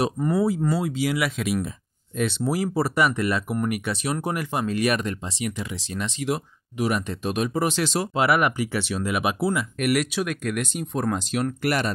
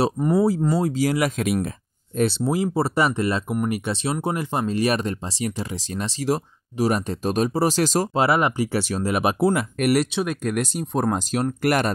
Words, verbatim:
muy muy bien la jeringa. Es muy importante la comunicación con el familiar del paciente recién nacido durante todo el proceso para la aplicación de la vacuna. El hecho de que des información clara